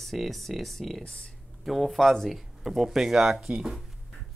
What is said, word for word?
esse, esse, esse, esse. O que eu vou fazer? Eu vou pegar aqui